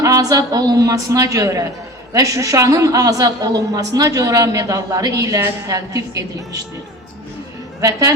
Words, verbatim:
azad olunmasına görə və Şuşanın azad olunmasına görə medalları ilə təltif edilmişdir. Vətən